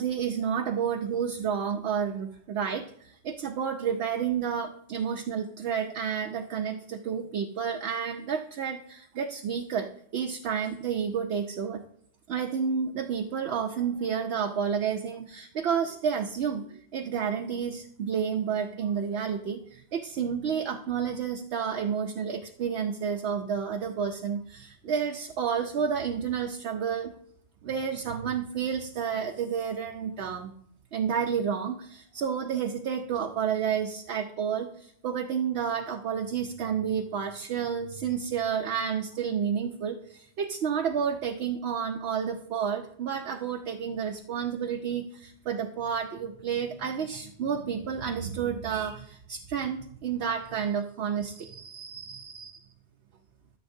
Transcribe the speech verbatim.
is not about who's wrong or right. It's about repairing the emotional thread and that connects the two people, and that thread gets weaker each time the ego takes over. I think the people often fear the apologizing because they assume it guarantees blame, but in the reality, it simply acknowledges the emotional experiences of the other person. There's also the internal struggle where someone feels that they weren't um, entirely wrong, so they hesitate to apologize at all, forgetting that apologies can be partial, sincere, and still meaningful. It's not about taking on all the fault, but about taking the responsibility for the part you played. I wish more people understood the strength in that kind of honesty.